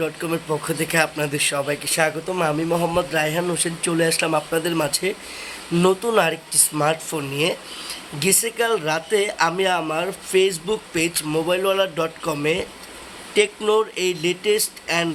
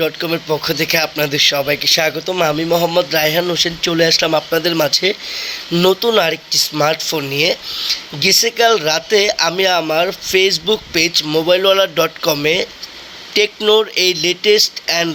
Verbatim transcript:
Dot কমের পক্ষ থেকে আপনাদের সবাইকে স্বাগতম। আমি মোহাম্মদ রায়হান হোসেন চলে আসলাম আপনাদের মাঝে নতুন আরেকটি স্মার্টফোন নিয়ে। গতকাল রাতে আমি আমার ফেসবুক পেজ মোবাইলওয়ালা ডট কমে টেকনোর এই লেটেস্ট অ্যান্ড